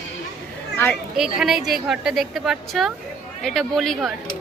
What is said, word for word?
আর এখানে যে ঘরটা দেখতে পাচ্ছ এটা বলি ঘর।